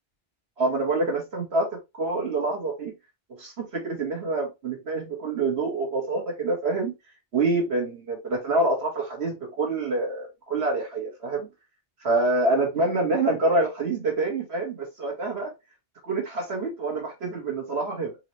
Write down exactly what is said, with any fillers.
آه، ما أنا باقول لك أنا استمتعت بكل لحظة فيه، وخصوصًا فكرة إن إحنا بنتناقش بكل هدوء وبساطة كده فاهم، وبن بنتناول أطراف الحديث بكل بكل أريحية فاهم، فأنا أتمنى إن إحنا نكرر الحديث ده تاني فاهم، بس وقتها بقى تكون اتحسمت وأنا باحتفل بإن صلاح واخدها.